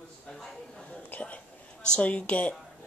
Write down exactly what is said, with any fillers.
Okay, so you get